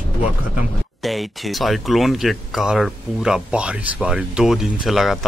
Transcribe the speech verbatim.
हुआ खत्म है। साइक्लोन के कारण पूरा बारिश बारिश दो दिन से लगातार